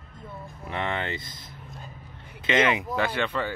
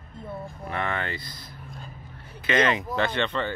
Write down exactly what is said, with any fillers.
Nice. King, that's your first.